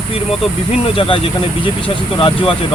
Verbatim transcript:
ইউপির মতো বিভিন্ন জায়গায় যেখানে বিজেপি শাসিত রাজ্য আছে